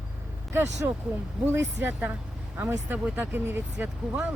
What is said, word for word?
Кашоку, були свята, а ми з тобою так і не відсвяткували.